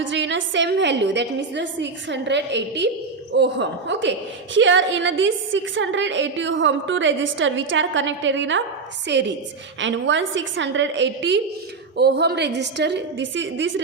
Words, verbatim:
in a same value, that means the six hundred eighty ohm. Okay, here in this six hundred eighty ohm two resistors which are connected in a series, and one six hundred eighty ohm resistor, this is this